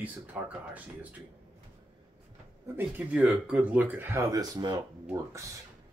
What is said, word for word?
piece of Takahashi history. Let me give you a good look at how this mount works.